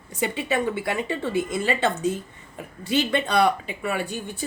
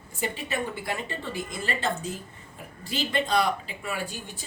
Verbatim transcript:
septic tank will be connected to the inlet of the reed bed uh, technology, which